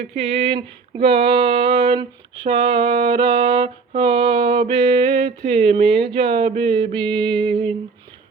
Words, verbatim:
খিন গান সারা হবে থেমে যাবে বিন।